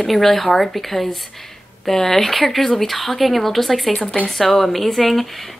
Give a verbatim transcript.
hit me really hard because the characters will be talking and they'll just like say something so amazing